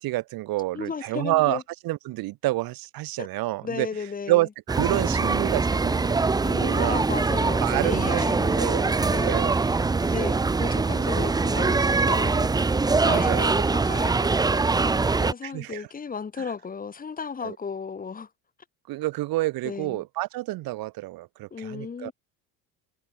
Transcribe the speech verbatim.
같은 거를 정말 재밌는 대화하시는 분들이 있다고 하시 하시잖아요. 근데 제가 봤을 네네네. 때 그런 심리가 제일 중요하다고 봐요. 그러니까 말을 하려고 노력하는 네. 네. 그런 사람들 꽤 많더라고요. 네. 상담하고. 그러니까 그거에 네. 그리고 빠져든다고 하더라고요, 그렇게 하니까. 음.